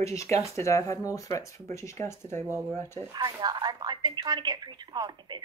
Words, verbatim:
British Gas today. I've had more threats from British Gas today while we're at it. Hiya, um, I've been trying to get through to parking, but